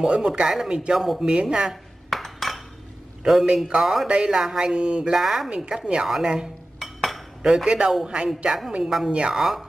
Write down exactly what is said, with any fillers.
Mỗi một cái là mình cho một miếng ha. Rồi mình có đây là hành lá mình cắt nhỏ này. Rồi cái đầu hành trắng mình bằm nhỏ.